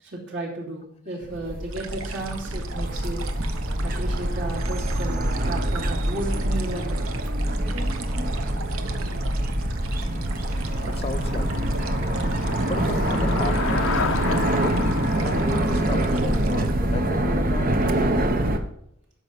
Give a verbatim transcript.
should try to do. If uh, they get the chance, it makes you appreciate the artist and craft on a whole new level. That sounds lovely. What about other art forms? Any new discoveries that you have read lately?